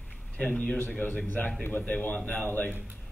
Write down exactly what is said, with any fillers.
ten years ago is exactly what they want now. Like,